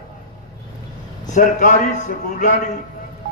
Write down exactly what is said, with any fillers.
ਸਰਕਾਰੀ ਸਕੂਲਾਂ ਦੀ